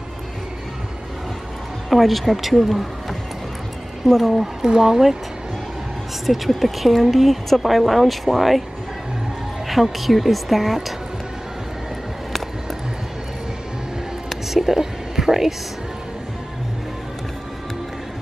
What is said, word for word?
Oh, I just grabbed two of them. Little wallet, stitched with the candy. It's a by Loungefly. How cute is that? See the price?